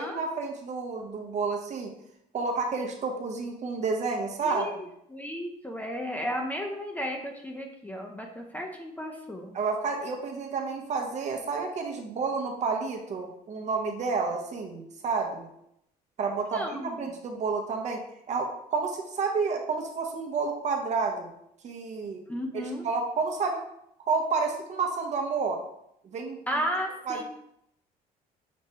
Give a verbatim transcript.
na frente do, do bolo assim, colocar aquele estopozinho com um desenho, sabe? Isso, isso, é, é a mesma ideia que eu tive aqui, ó. Bateu certinho com a sua. Aí vai ficar- Eu pensei também em fazer, sabe aqueles bolo no palito, com o nome dela, assim, sabe? Para botar bem na Não, frente do bolo também. É o- como se, sabe, como se fosse um bolo quadrado, que eles uhum. colocam, como sabe, como parece com maçã do amor. Vem, Ah, sim.